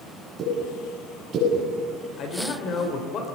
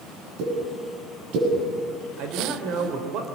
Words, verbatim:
I do not know with what